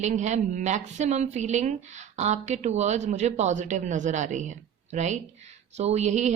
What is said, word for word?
Feeling है, maximum feeling आपके towards मुझे पॉजिटिव नज़र आ रही है, राइट। सो यही